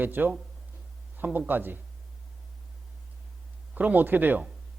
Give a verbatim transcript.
겠죠? 삼 번까지. 그럼 어떻게 돼요?